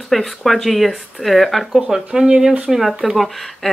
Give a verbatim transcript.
Tutaj w składzie jest alkohol, to nie wiem, w sumie nawet tego